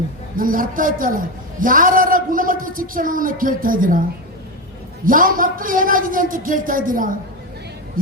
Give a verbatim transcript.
ನನ್ಗೆ ಅರ್ಥ ಆಯ್ತಲ್ಲ, ಯಾರ ಗುಣಮಟ್ಟದ ಶಿಕ್ಷಣವನ್ನ ಕೇಳ್ತಾ ಇದ್ದೀರಾ? ಯಾವ ಮಕ್ಕಳು ಏನಾಗಿದೆ ಅಂತ ಕೇಳ್ತಾ ಇದ್ದೀರಾ?